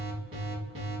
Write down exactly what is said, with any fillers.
(no speech)